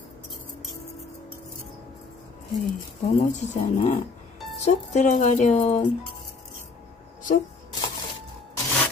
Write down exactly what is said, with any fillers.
에이, 넘어지잖아. 쏙 들어가렴. 쏙.